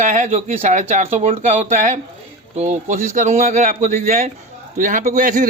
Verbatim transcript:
है जो कि साढ़े चार सौ वोल्ट का होता है। तो कोशिश करूँगा अगर आपको दिख जाए। तो यहाँ पे कोई ऐसी